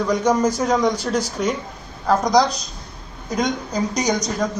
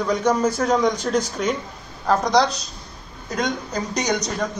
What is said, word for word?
welcome message on the L C D screen. After that it will empty L C D.